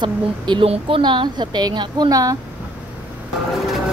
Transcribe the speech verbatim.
Sa ilong ko na, sa tenga ko na.